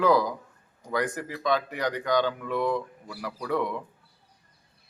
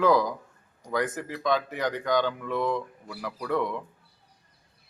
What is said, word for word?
లో YCP party అధికారంలో ఉన్నప్పుడు